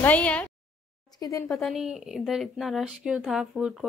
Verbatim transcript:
नहीं यार, आज के दिन पता नहीं इधर इतना रश क्यों था फूड कोर्ट